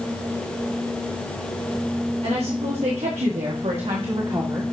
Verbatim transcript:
And I suppose they kept you there for a time to recover.